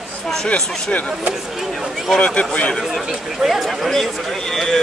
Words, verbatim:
Суши, суши. Скоро і ти поїдеш.